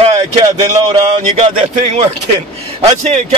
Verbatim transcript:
All right, Captain Lowdown, you got that thing working. I see it, Captain.